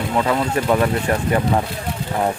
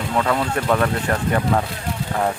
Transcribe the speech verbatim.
মোটা মরিচের বাজার গেছে আজকে আপনার